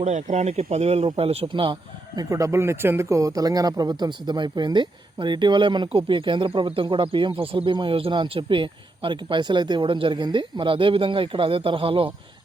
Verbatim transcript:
కూడా ఎకరానికి పదివేల రూపాయల చొప్పున మీకు డబ్బులను ఇచ్చేందుకు తెలంగాణ ప్రభుత్వం సిద్ధమైపోయింది. మరి ఇటీవలే మనకు కేంద్ర ప్రభుత్వం కూడా పీఎం ఫసల్ బీమా యోజన అని చెప్పి వారికి పైసలు అయితే ఇవ్వడం జరిగింది. మరి అదేవిధంగా ఇక్కడ అదే తరహాలో